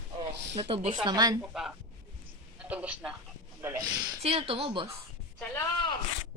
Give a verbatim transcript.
Oo. Natubos Ika, naman. Natubos na. Dali. Sino tumubos? Shalom!